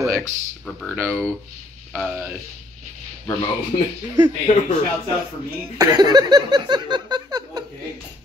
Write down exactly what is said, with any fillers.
Alex, Roberto, uh, Ramon. Hey, any shouts out for me? Okay.